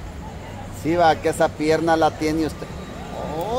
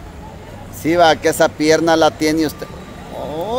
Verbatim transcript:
Sí, va, que esa pierna la tiene usted.